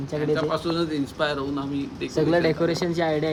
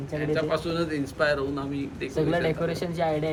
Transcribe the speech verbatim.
त्यांच्याकडे त्यापासूनच इन्स्पायर होऊन आम्ही सगळं डेकोरेशनची आयडिया